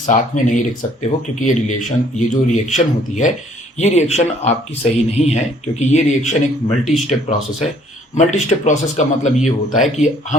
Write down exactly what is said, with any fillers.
साथ में नहीं रख सकते हो, क्योंकि ये रिलेशन ये जो रिएक्शन होती है ये रिएक्शन आपकी सही नहीं है, क्योंकि ये रिएक्शन एक मल्टी स्टेप प्रोसेस है। मल्टी स्टेप प्रोसेस का मतलब ये होता है कि हम